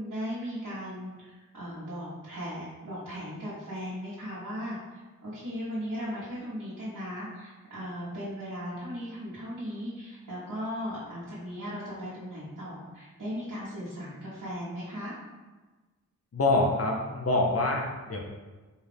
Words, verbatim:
ได้มีการเอ่อบอกแผนบอกแผนกับแฟนไหมคะว่าโอเควันนี้เรามาเที่ยวตรงนี้กันนะอ่าเป็นเวลาเท่านี้ถึงเท่านี้แล้วก็หลังจากนี้เราจะไปตรงไหนต่อได้มีการสื่อสารกับแฟนไหมคะบอกครับบอกว่าเดี๋ยว